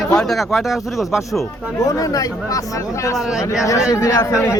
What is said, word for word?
কয় টাকা কয় টাকা চুরি করছ? পাঁচশো।